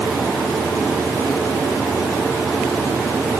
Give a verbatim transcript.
(no speech)